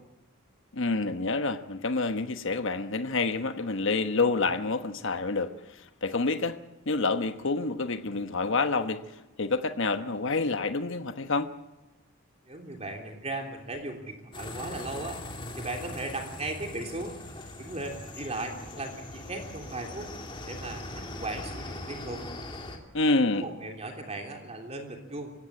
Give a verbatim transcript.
Ừm, mình nhớ rồi, mình cảm ơn những chia sẻ của bạn, thấy nó hay lắm á, để mình li lưu lại mai mốt mình xài mới được. Vậy không biết á, nếu lỡ bị cuốn vào cái việc dùng điện thoại quá lâu đi, thì có cách nào để mà quay lại đúng kế hoạch hay không? Nếu như bạn nhận ra mình đã dùng điện thoại quá là lâu á, thì bạn có thể đặt ngay thiết bị xuống, đứng lên, đi lại hoặc làm chuyện gì khác trong vài phút để mà ngắt quãng sử dụng liên tục. Có Ừm, một mẹo nhỏ cho bạn á, là lên lịch chuông